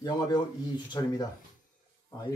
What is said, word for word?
영화배우 이주철입니다. 아,